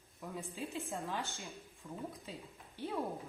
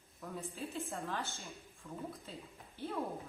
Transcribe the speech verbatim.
поміститися наші фрукти і овочі.